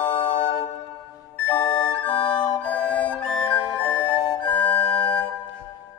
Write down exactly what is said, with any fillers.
(no speech)